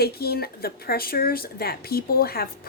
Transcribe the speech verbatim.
taking the pressures that people have